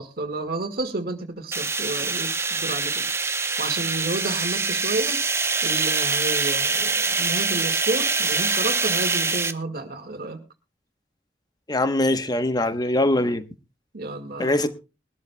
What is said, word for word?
هتطفش ويبقى انت كده خسرت الدور على كده. وعشان نزودها حماسة شوية نهاية المذكور نهاية كاركتر هذه ننتهي النهارده على القهوة، ايه رأيك؟ يا عم ماشي يا مين، يلا بينا. يلا.